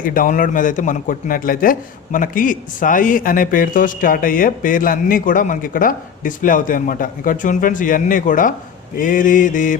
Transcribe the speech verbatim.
ఈ డౌన్లోడ్ మీద అయితే మనం కొట్టినట్లయితే మనకి సాయి అనే పేరుతో స్టార్ట్ అయ్యే పేర్లు అన్నీ కూడా మనకి ఇక్కడ డిస్ప్లే అవుతాయి అనమాట. ఇక్కడ చూడండి ఫ్రెండ్స్, ఇవన్నీ కూడా ఏది ఇది